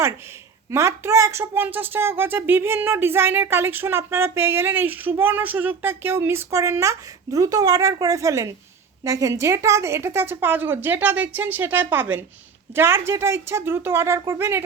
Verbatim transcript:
আর মাত্র একশো পঞ্চাশ টাকা গজে বিভিন্ন ডিজাইনের কালেকশন আপনারা পেয়ে গেলেন। এই সুবর্ণ সুযোগটা কেউ মিস করেন না, দ্রুত অর্ডার করে ফেলেন। দেখেন যেটা এটাতে আছে পাঁচ গজ, যেটা দেখছেন সেটাই পাবেন। যার যেটা ইচ্ছা দ্রুত অর্ডার করবেন। এটা